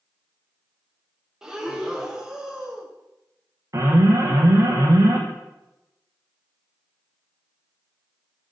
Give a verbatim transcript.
(no speech)